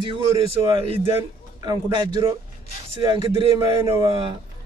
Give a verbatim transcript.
دي ورثوا عيدان أنا كنت أحجره سيدان كدري ما ينوى